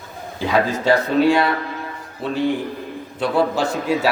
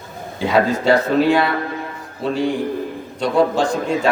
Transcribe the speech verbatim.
এই হাদিসটা শুনিয়া উনি জগৎবাসীকে